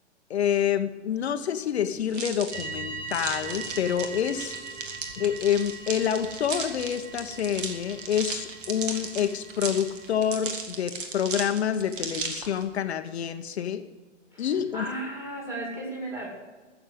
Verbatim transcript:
Eh, no sé si decirle documental, pero es, eh, eh, el autor de esta serie es un exproductor de programas de televisión canadiense y... Ah, ¿sabes qué es similar?